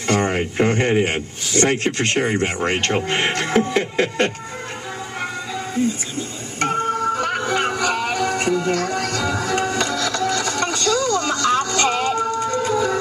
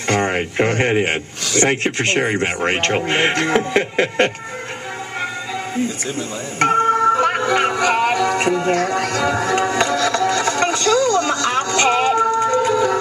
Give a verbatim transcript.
All right, go ahead, Ed. Thank you for sharing that, Rachel. It's in my land. Can you hear it?